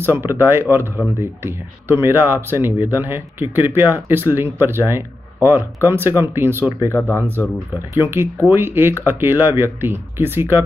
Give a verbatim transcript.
संप्रदाय और धर्म देखती है। तो मेरा आपसे निवेदन है कि कृपया इस लिंक पर जाएं और कम से कम तीन सौ रुपए का दान जरूर करें, क्योंकि कोई एक अकेला व्यक्ति किसी का